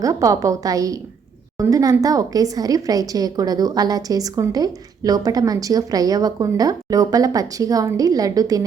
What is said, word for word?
Pop అవుతాయి. ముందునంతా ఒకేసారి fry చేయకూడదు. అలా చేసుకుంటే లోపల మంచిగా ఫ్రై అవ్వకుండా లోపల పచ్చిగా ఉండి లడ్డు తినే